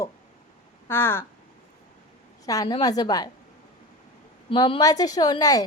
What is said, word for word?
हां, शहाणं माझं बाळ. मम्माचं सोनं आहे.